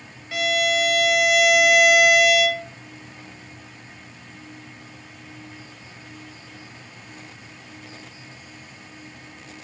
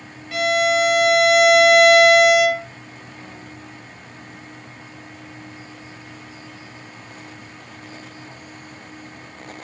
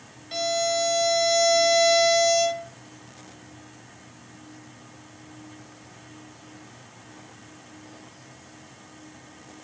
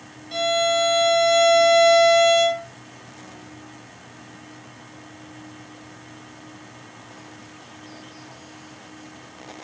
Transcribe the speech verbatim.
(no speech)